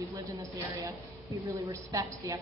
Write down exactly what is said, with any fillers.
We've lived in this area. We really respect the